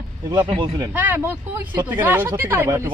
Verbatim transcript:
এগুলো আপনি বলছিলেন? হ্যাঁ, কইছি তো। সত্যি কেন? সত্যি কেন?